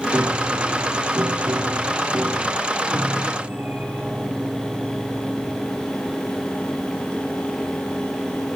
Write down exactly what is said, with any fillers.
(no speech)